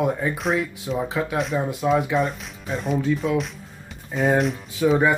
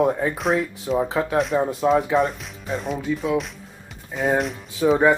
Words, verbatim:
Egg crate, so I cut that down to size, got it at Home Depot, and so that's